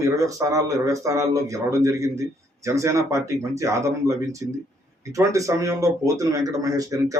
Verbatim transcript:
ఇరవై ఒక స్థానాల్లో ఇరవై స్థానాల్లో గెలవడం జరిగింది. జనసేన పార్టీకి మంచి ఆదరణ లభించింది. ఇటువంటి సమయంలో పోతిన వెంకట మహేష్ కనుక